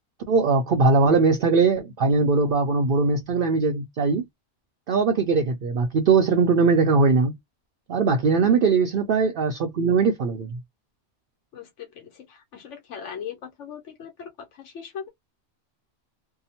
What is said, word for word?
তো আহ, খুব ভালো ভালো ম্যাচ থাকলে, ফাইনাল বলো বা কোনো বড় ম্যাচ থাকলে আমি যে- চাই তাও আবার ক্রিকেটে খেলতে। বাকি তো সেরকম টুর্নামেন্ট দেখা হয় না। আর বাকি না হলে আমি টেলিভিশনে প্রায় আহ, সব টুর্নামেন্টই ফলো করি। বুঝতে পেরেছি। আসলে খেলা নিয়ে কথা বলতে গেলে তোর কথা শেষ হবে